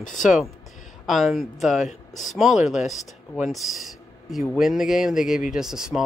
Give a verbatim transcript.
So, on the smaller list, once you win the game, they give you just a small